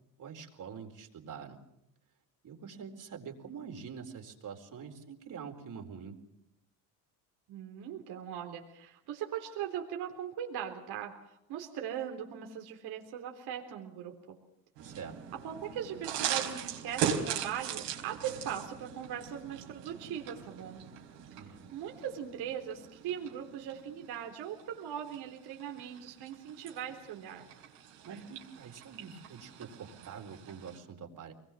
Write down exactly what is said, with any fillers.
ou a escola em que estudaram. E eu gostaria de saber como agir nessas situações sem criar um clima ruim. Hum, Então, olha, você pode trazer o tema com cuidado, tá? Mostrando como essas diferenças afetam o grupo. Certo. Apontar que as diversidades enriquecem o trabalho abre espaço para conversas mais produtivas, tá bom? Muitas empresas criam grupos de afinidade ou promovem ali treinamentos para incentivar esse olhar. Mas aí se alguém fica desconfortável quando o assunto aparece.